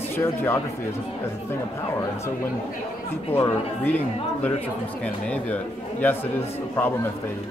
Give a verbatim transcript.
Shared geography is a, is a thing of power, and so when people are reading literature from Scandinavia, yes, it is a problem if they